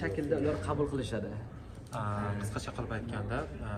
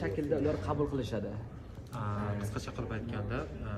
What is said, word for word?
shaklda ular qabul qilishadi. Qisqacha qilib aytganda